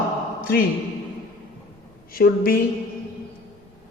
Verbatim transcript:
three should be